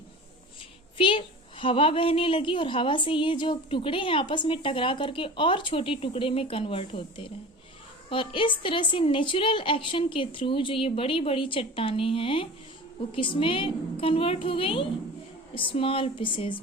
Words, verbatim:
फिर हवा बहने लगी और हवा से ये जो टुकड़े हैं आपस में टकरा करके और छोटे टुकड़े में कन्वर्ट होते रहे, और इस तरह से नेचुरल एक्शन के थ्रू जो ये बड़ी बड़ी चट्टानें हैं वो किस में कन्वर्ट हो गई, स्मॉल पीसेस